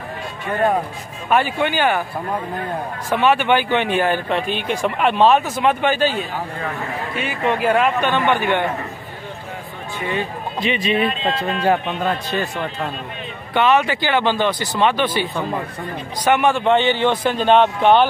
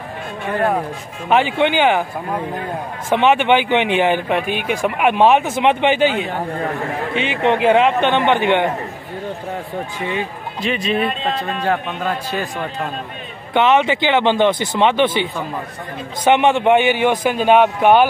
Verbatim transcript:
आज कोई नहीं आया? समाद नहीं आया। समाद भाई कोई नहीं आया। ठीक है, सम, माल तो समाद भाई दा ही है। ठीक हो गया। राब्ता नंबर दिया जी जी पचवंजा पंद्रह छः सौ अठानवे। काल तो केड़ा बंदा उसी समादो सी समाद भाई और योसन जनाब काल